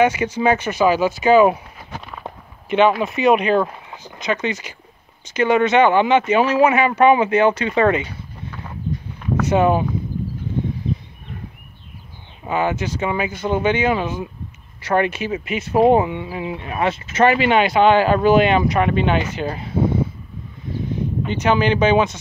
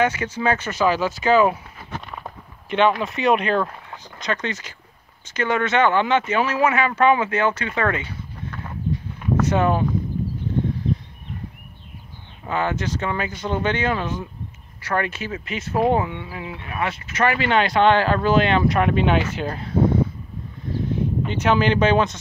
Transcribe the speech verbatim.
Let's get some exercise. Let's go. Get out in the field here. Check these skid loaders out. I'm not the only one having a problem with the L two thirty. So, uh, just going to make this little video and try to keep it peaceful. And, and I try to be nice. I, I really am trying to be nice here. You tell me anybody wants to